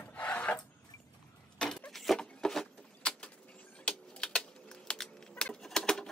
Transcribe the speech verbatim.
(no speech)